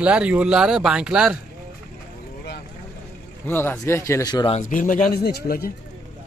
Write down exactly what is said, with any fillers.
Yo'llari, banklar bunaqasiga kelishaveramiz. Bermaganingiz nechi pul aka?